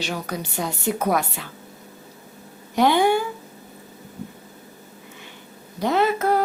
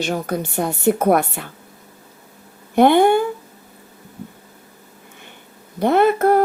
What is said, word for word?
Des gens comme ça, c'est quoi ça? Hein? D'accord.